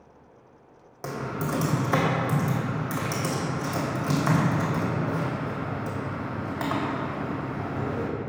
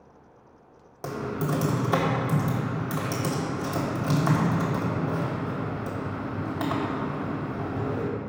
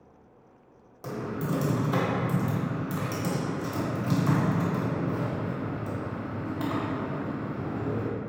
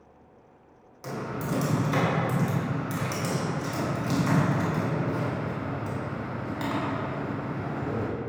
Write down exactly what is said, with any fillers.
(no speech)